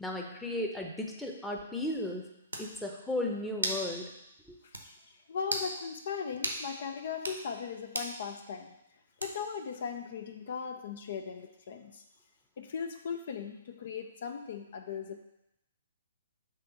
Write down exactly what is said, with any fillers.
Now I create a digital art pieces. It's a whole new world. Wow, that's inspiring. My calligraphy started as a fun pastime, but now I design greeting cards and share them with friends. It feels fulfilling to create something others